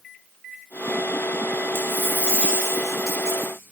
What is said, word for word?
(no speech)